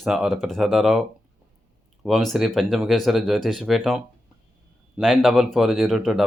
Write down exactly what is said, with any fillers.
are Prasadarao, Om Shri Panchamukheshwara జ్యోతిషపీఠం, nine double four zero two